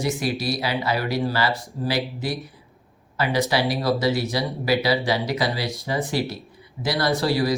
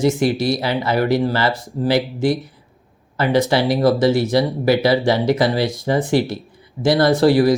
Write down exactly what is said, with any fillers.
C T and iodine maps make the understanding of the lesion better than the conventional C T. Then also you will